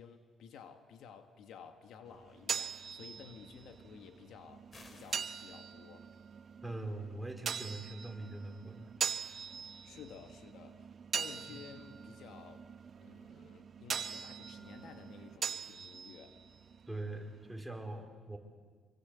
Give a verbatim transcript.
比较比较比较比较老一点，所以邓丽君的歌也比较比较比较多。呃，我也挺喜欢听邓丽君的歌的。是的，是的，邓丽君比较，应该是八九十年代的那一种音乐。对，就像我。